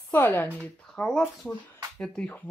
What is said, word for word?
Ссали они этот халат свой, это их